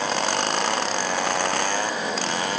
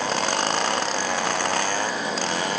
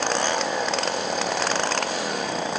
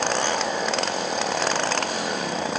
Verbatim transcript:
(no speech)